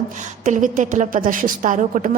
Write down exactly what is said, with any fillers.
తెలివితేటలు ప్రదర్శిస్తారు. కుటుంబ